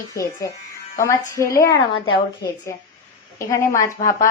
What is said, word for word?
খেয়েছে, তো আমার ছেলে আর আমার দেওর খেয়েছে। এখানে মাছ ভাপা